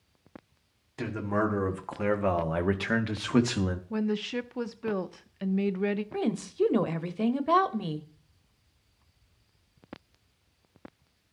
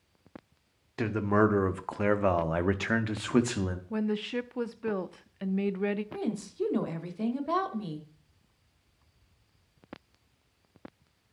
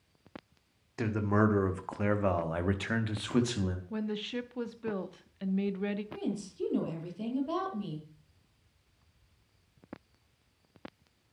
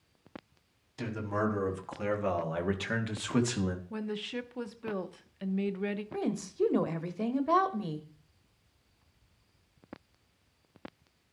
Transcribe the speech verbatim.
After the murder of Clerval, I returned to Switzerland. When the ship was built and made ready... Prince, you know everything about me.